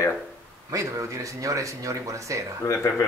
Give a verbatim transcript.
Io dovevo dire signore e signori buonasera. Per, per,